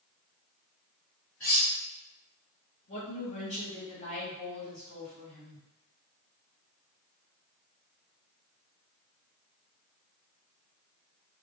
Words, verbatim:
What new venture did the night hold in store for him?